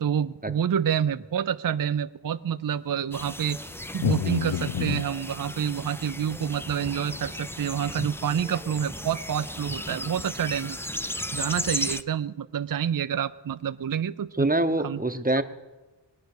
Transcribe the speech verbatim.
तो वो वो जो डैम है बहुत अच्छा डैम है, बहुत मतलब वहाँ पे बोटिंग कर सकते हैं हम, वहाँ पे वहाँ के व्यू को मतलब एंजॉय कर सकते हैं। वहाँ का जो पानी का फ्लो है बहुत फास्ट फ्लो होता है, बहुत अच्छा डैम है, जाना चाहिए एकदम। मतलब जाएंगे अगर आप मतलब बोलेंगे तो सुना है वो हम। उस डैम